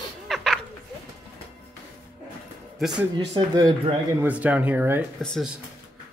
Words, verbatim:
This is, you said the dragon was down here, right? This is